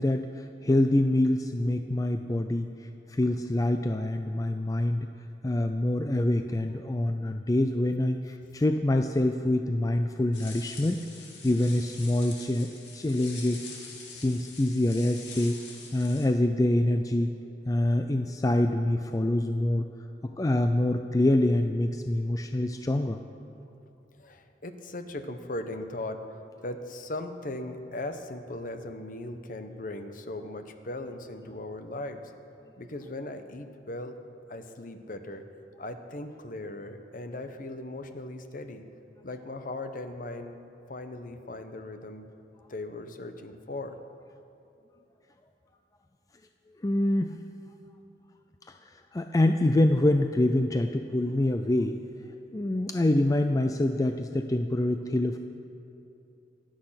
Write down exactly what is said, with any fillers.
that healthy meals make my body feels lighter and my mind uh, more awake. And on uh, days when I treat myself with mindful nourishment, even small cha- challenges seems easier as they uh, as if the energy uh, inside me follows more uh, more clearly and makes me emotionally stronger. It's such a comforting thought that something as simple as a meal can bring so much balance into our lives. Because when I eat well, I sleep better, I think clearer, and I feel emotionally steady, like my heart and mind finally find the rhythm they were searching for. Uh, and even when craving try to pull me away, mm, I remind myself that is the temporary thrill of